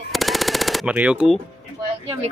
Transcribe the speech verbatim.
Mặt người yêu cũ.